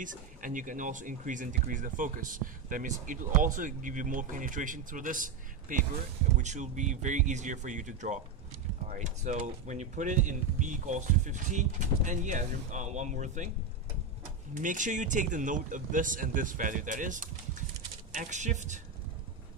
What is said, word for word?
and you can also increase and decrease the focus. That means it will also give you more penetration through this paper, which will be very easier for you to draw. Alright, so when you put it in B equals to fifteen, and yeah, uh, one more thing, make sure you take the note of this and this value, that is x shift